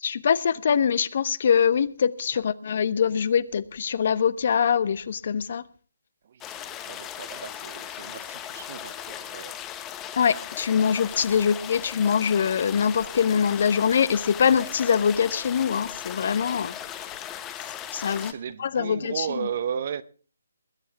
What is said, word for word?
Je suis pas certaine, mais je pense que oui, peut-être sur, euh, ils doivent jouer peut-être plus sur l'avocat ou les choses comme ça. Oui, ça va être ça, c'est c'est une restitution d'une pièce. euh, Ouais, tu le manges au petit déjeuner, tu le manges euh, n'importe quel moment de la journée, et c'est pas nos petits avocats de chez nous, hein, c'est vraiment, euh, c'est un C'est des trois bons avocats de chez gros. nous. euh, ouais, ouais.